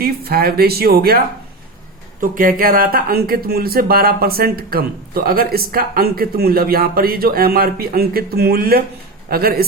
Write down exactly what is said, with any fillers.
Five ratio हो गया। तो क्या कह रहा था, अंकित मूल्य से बारह परसेंट कम। तो अगर इसका अंकित मूल्य, अब यहां पर ये जो एमआरपी अंकित मूल्य, अगर